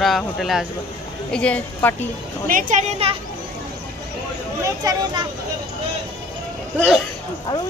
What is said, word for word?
হোটেলে আসবো। এই যে পাটি নেচারে না নেচারে না আর